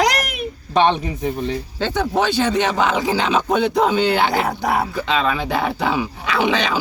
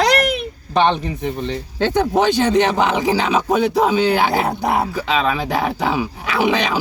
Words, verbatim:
বাল কিনছে বলে এটা পয়সা দিয়া বাল কিনে আমাকে বলে তো আমি আগে আর আমি দাঁড়াতাম